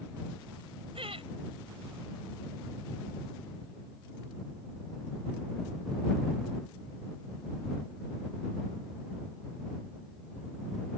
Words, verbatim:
(no speech)